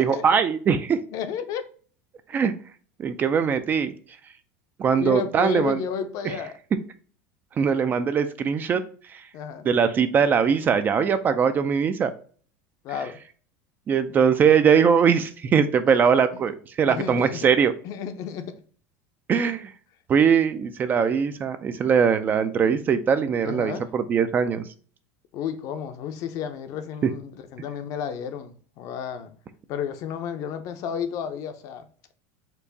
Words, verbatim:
Dijo, ¡ay! ¿En qué me metí? Cuando tan le mandó, cuando le mandé el screenshot Ajá. de la cita de la visa, ya había pagado yo mi visa. Claro. Y entonces ella dijo, uy, este pelado la, se la tomó en serio. Fui, hice la visa, hice la, la entrevista y tal, y me dieron Ajá. la visa por diez años. Uy, ¿cómo? Uy, sí, sí, a mí recién, recién también me la dieron. Wow. Pero yo sí no me, yo no he pensado ahí todavía, o sea,